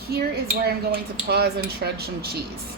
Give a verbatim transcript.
Here is where I'm going to pause and shred some cheese.